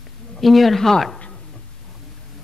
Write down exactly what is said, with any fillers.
in your heart.